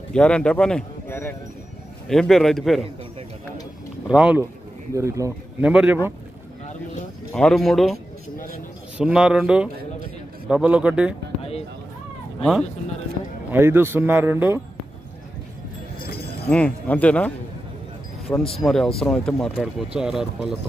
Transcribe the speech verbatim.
guarantee పని ఏం పేరు రైతు పేరు రాములు పేరు ఇట్లా నెంబర్ చెప్పు ఆరు మూడు సున్నా రెండు డబల్ ఒకటి ఐదు సున్నా రెండు అంతేనా ఫ్రెండ్స్ మరి అవసరం అయితే మాట్లాడుకోవచ్చు ఆర్ఆర్ పళ్ళతో